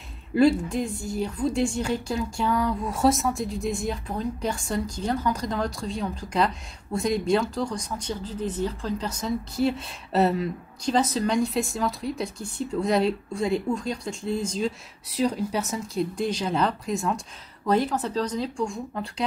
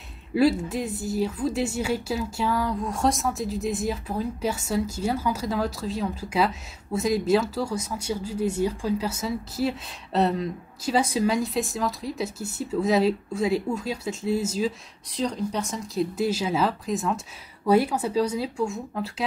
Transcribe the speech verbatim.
Le désir, vous désirez quelqu'un, vous ressentez du désir pour une personne qui vient de rentrer dans votre vie en tout cas. Vous allez bientôt ressentir du désir pour une personne qui, euh, qui va se manifester dans votre vie. Peut-être qu'ici, vous, avez, vous allez ouvrir peut-être les yeux sur une personne qui est déjà là, présente. Vous voyez quand ça peut résonner pour vous, en tout cas.